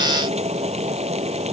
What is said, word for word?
(no speech)